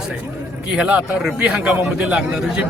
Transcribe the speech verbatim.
की ह्याला आता रब्बी हंगामामध्ये लागणारं जे